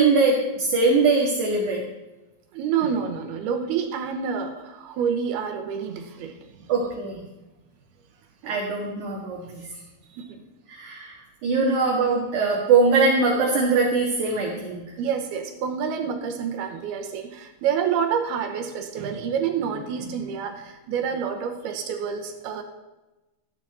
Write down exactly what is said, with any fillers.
Same day, same day is celebrate. No, no, no, no. Lohri and uh, Holi are very different. Okay, I don't know about this. You know about uh, Pongal and Makar Sankranti is same, I think. Yes, yes. Pongal and Makar Sankranti are same. There are a lot of harvest festival. Even in Northeast India, there are a lot of festivals. Uh,